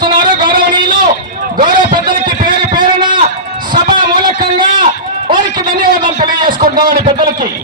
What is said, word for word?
గౌరవనీయులు గౌరవ పెద్దలకి పేరు పేరున సభ మూలకంగా వారికి ధన్యవాదాలు తెలియజేసుకుంటామని పెద్దలకి